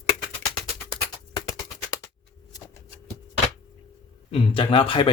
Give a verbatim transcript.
จากนั้นไพ่ใบ